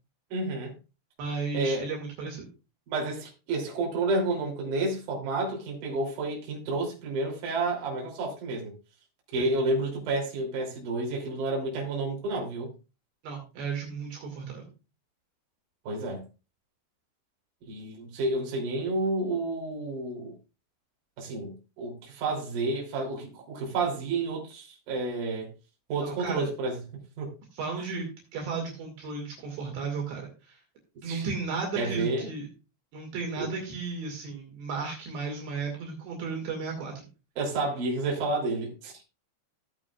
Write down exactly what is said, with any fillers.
Uhum. Mas ele é É, muito parecido. mas esse, esse controle ergonômico nesse formato, quem pegou foi, quem trouxe primeiro foi a, a Microsoft mesmo. Porque eu lembro do P S um e P S dois e aquilo não era muito ergonômico não, viu? Não, é tipo, muito desconfortável. Pois é. E não sei, eu não sei nem o, o- assim, o que fazer, fa- o que, o que eu fazia em outros, é, com outros Não, controles, cara, por exemplo. falando de. Quer falar de controle desconfortável, cara? Não tem nada Quer que, ver? que. Não tem nada que, assim, marque mais uma época do que o controle do Nintendo sessenta e quatro. Eu sabia que você ia falar dele.